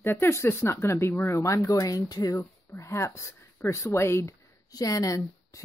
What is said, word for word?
that there's just not going to be room. I'm going to perhaps persuade Shannon